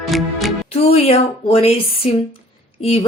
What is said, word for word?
தூய ஒனேசிம் இவர்